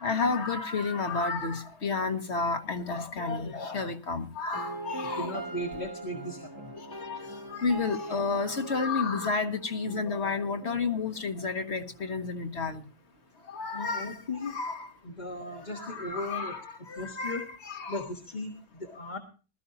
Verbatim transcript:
I have a good feeling about this. Pianza and Tuscany. Here we come. I cannot wait. Let's make this happen. We will. Uh, so tell me, beside the cheese and the wine, what are you most excited to experience in Italy? Uh, honestly, the just the overall atmosphere, the history, the art.